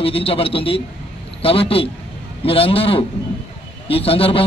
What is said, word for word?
విధించబడుతుంది. కాబట్టి మీరందరూ ఈ సందర్భంగా